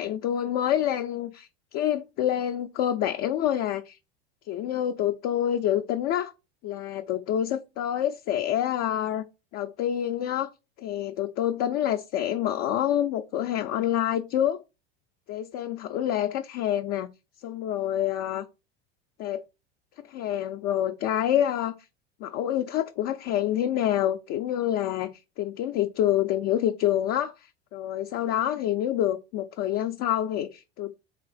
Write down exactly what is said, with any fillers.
Bạn tôi mới lên cái plan cơ bản thôi à. Kiểu như tụi tôi dự tính á là tụi tôi sắp tới sẽ à, đầu tiên nhá, thì tụi tôi tính là sẽ mở một cửa hàng online trước để xem thử là khách hàng nè, xong rồi à, tệp khách hàng, rồi cái à, mẫu yêu thích của khách hàng như thế nào, kiểu như là tìm kiếm thị trường, tìm hiểu thị trường á. Rồi sau đó thì nếu được một thời gian sau thì tụi